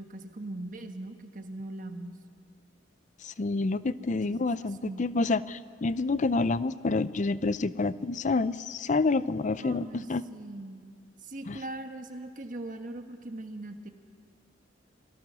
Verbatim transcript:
casi como un mes, ¿no? Que casi no hablamos. Sí, lo que te digo, bastante tiempo. O sea, yo entiendo que no hablamos, pero yo siempre estoy para ti, ¿sabes? ¿Sabes a lo que me refiero? Ay, sí. Sí, claro, eso es lo que yo valoro porque imagínate.